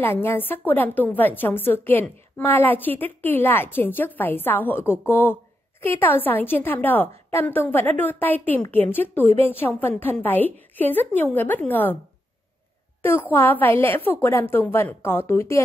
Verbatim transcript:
là nhan sắc của Đàm Tùng Vận trong sự kiện, mà là chi tiết kỳ lạ trên chiếc váy giao hội của cô. Khi tạo dáng trên thảm đỏ, Đàm Tùng Vận đã đưa tay tìm kiếm chiếc túi bên trong phần thân váy, khiến rất nhiều người bất ngờ. Từ khóa váy lễ phục của Đàm Tùng Vận có túi tiền.